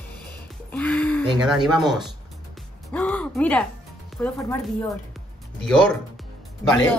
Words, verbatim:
Venga, Dani, vamos. ¡Oh! Mira, puedo formar Dior. ¿Dior? Vale. Dior.